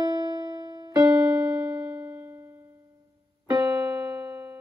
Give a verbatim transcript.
(no speech)